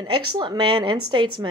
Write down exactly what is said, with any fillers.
An excellent man and statesman,